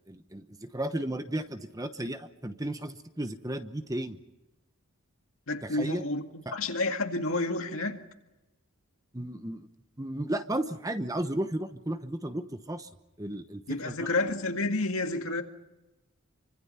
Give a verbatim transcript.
ال- ال- الذكريات اللي مريت بيها كانت ذكريات سيئه، فبالتالي مش عايز افتكر الذكريات دي تاني. لك- تخيل. وما ف... تنصحش لاي حد ان هو يروح هناك؟ م- م- م- لا بنصح عادي، اللي عاوز يروح يروح، كل واحد له تجربته الخاصه. ال- يبقى الفكره كمان الذكريات السلبيه دي هي ذكريات